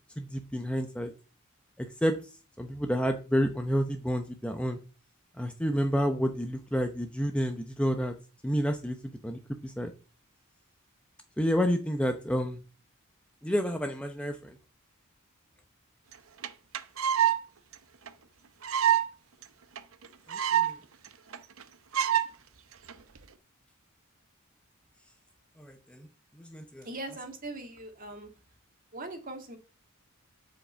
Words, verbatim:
too deep in hindsight, except some people that had very unhealthy bonds with their own. I still remember what they look like. They drew them. They did all that. To me, that's a little bit on the creepy side. So yeah, why do you think that? Um, did you ever have an imaginary friend? All right then. I'm just going to Yes, ask. I'm still with you. Um, when it comes to